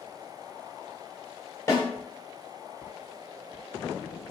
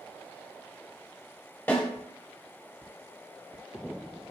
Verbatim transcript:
(no speech)